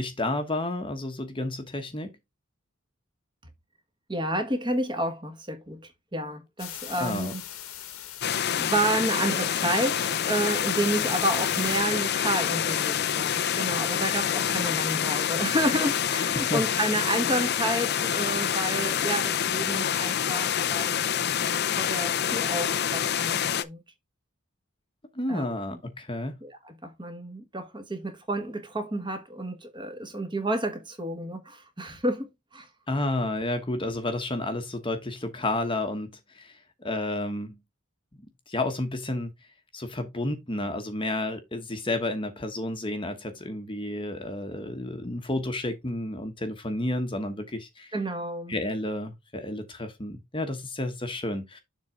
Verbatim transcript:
nicht da war, also so die ganze Technik? Ja, die kenne ich auch noch sehr gut. Ja, das, Ah. ähm, war 'ne andere Zeit, äh, in dem ich aber auch mehr lokal unterwegs war. Genau, aber da gab's auch keine Langeweile und keine Einsamkeit, äh, weil ja das Leben einfach, ähm, vor der Tür auch und ähm, Ah, okay. ja, einfach man doch sich mit Freunden getroffen hat und, äh, ist um die Häuser gezogen, ne? Ah, ja gut, also war das schon alles so deutlich lokaler und, ähm, ja, auch so 'n bisschen so verbundener, also mehr sich selber in der Person sehen, als jetzt irgendwie, äh, 'n Foto schicken und telefonieren, sondern wirklich Genau. reelle reelle Treffen. Ja, das ist sehr, sehr schön.